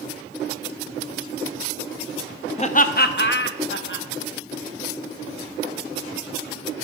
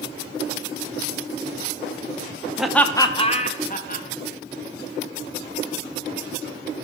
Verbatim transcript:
Ha ha ha ha!